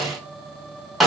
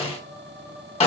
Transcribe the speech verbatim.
(no speech)